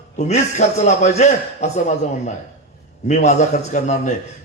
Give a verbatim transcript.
तुम्हीच खर्चला पाहिजे असं माझं म्हणणं आहे. मी माझा खर्च करणार नाही.